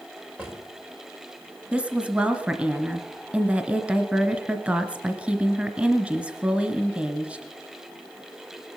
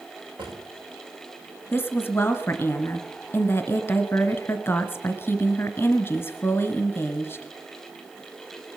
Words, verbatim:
This was well for Anna, in that it diverted her thoughts by keeping her energies fully engaged.